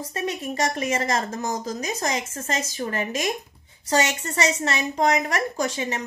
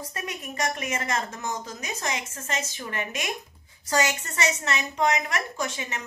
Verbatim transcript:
చూస్తే మీకు ఇంకా క్లియర్గా అర్థమవుతుంది. సో ఎక్సర్సైజ్ చూడండి. So exercise nine point one question number